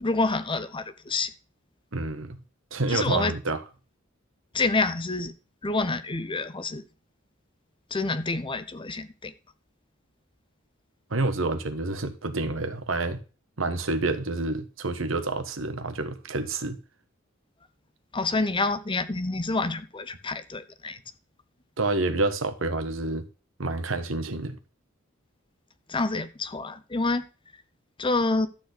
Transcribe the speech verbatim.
如果很饿的话就不行。嗯，就是我会尽量还是如果能预约或是就是能定位就会先定。因为我是完全就是不定位的，我还蛮随便的，就是出去就找到吃的，然后就开始吃。哦，所以你要你你你是完全不会去排队的那一种。对啊，也比较少规划，就是蛮看心情的。这样子也不错啦，因为就